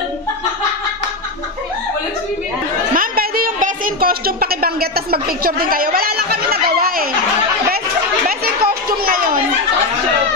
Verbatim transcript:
Ma'am, pwede yung best in costume pakibanggit tas mag-picture din kayo. Wala lang kami nagawa eh. Best, best in costume ngayon.